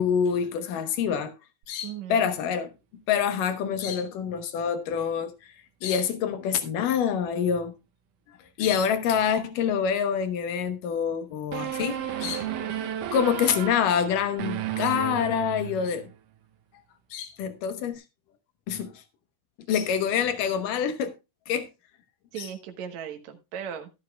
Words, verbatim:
y cosas así, va. Ujú. Pero a saber, pero ajá, comenzó a hablar con nosotros y así como que sin nada, va yo. Y ahora cada vez que lo veo en eventos o así, como que sin nada, gran cara, y yo de... Entonces, le caigo bien, le caigo mal, ¿qué? Sí, es que es bien rarito, pero